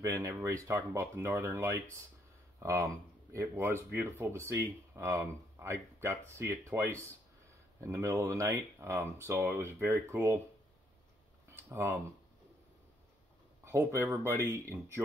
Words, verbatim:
Been everybody's talking about the Northern Lights. Um, it was beautiful to see. Um, I got to see it twice in the middle of the night, um, so it was very cool. Um, hope everybody enjoyed.